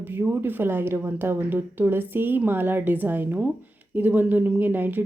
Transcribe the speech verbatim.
Beautiful ಆಗಿರುವಂಥ ಒಂದು ತುಳಸಿ Mala design. ಇದು ಬಂದು ನಿಮಗೆ ನೈಂಟಿ